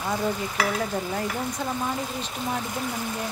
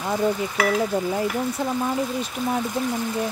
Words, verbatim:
ಆರೋಗ್ಯಕ್ಕೆ ಒಳ್ಳೆಯದಲ್ಲ. ಇದೊಂದು ಸಲ ಮಾಡಿದರೆ ಇಷ್ಟು ಮಾಡಿದರೆ ನನಗೆ